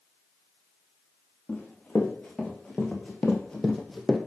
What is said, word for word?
(no speech)